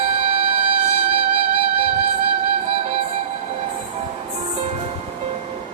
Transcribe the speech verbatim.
(no speech)